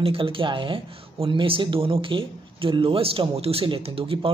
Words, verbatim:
निकल के आए हैं उनमें से दोनों के जो लोएस्ट टर्म होती है उसे लेते हैं। दो की पावर